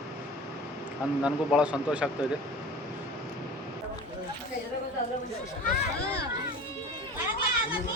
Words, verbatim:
ನನಗೂ ಭಾಳ ಸಂತೋಷ ಆಗ್ತಾಯಿದೆ.